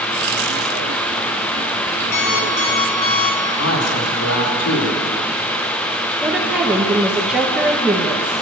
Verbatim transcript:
License route two. Prototype engine was ejector of units.